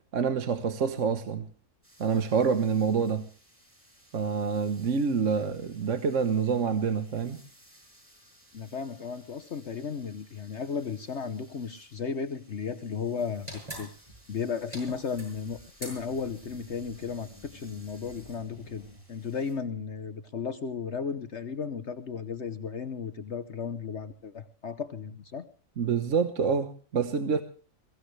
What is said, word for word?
انا مش هخصصها اصلا، انا مش هقرب من الموضوع ده. فدي ال- ده كده النظام عندنا، فاهم. انا فاهمك. اه انتوا اصلا تقريبا ال- يعني اغلب السنه عندكم مش زي بقيه الكليات اللي هو بت... بيبقى فيه مثلا م- ترم اول وترم تاني وكده. ما اعتقدش ان الموضوع بيكون عندكم كده. انتوا دايما بتخلصوا راوند تقريبا وتاخدوا اجازه اسبوعين وتبداوا في الراوند اللي بعدها، اعتقد يعني، صح؟ بالظبط اه، بس بي-